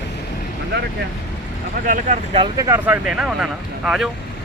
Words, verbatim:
ਬੰਦਾ ਰੱਖਿਆ ਆਪਾਂ ਗੱਲ ਕਰ ਗੱਲ ਤੇ ਕਰ ਸਕਦੇ ਨਾ ਉਹਨਾਂ ਨਾਲ। ਆ ਜਾਓ।